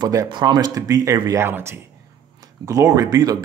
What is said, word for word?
for that promise to be a reality. Glory be to God.